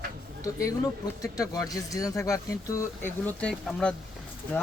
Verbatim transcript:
তো এগুলো প্রত্যেকটা গর্জিয়াস ডিজাইন থাকবে, আর কিন্তু এগুলোতে আমরা